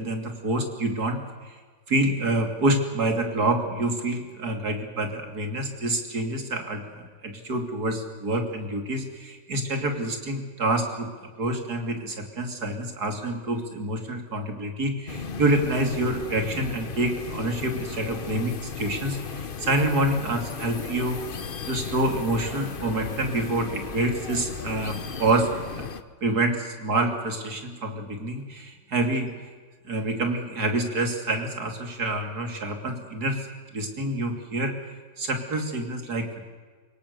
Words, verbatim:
than the force. You don't feel uh, pushed by the clock, you feel uh, guided by the awareness. This changes the at- attitude towards work and duties. Instead of resisting tasks, you approach them with acceptance. Silence also improves emotional accountability. You recognize your reaction and take ownership instead of blaming situations. Silent morning also help you to slow emotional momentum before it builds. This uh, pause prevents small frustration from the beginning. Heavy uh, becoming heavy stress. Silence also sha- you know, sharpens inner listening. You hear subtle signals like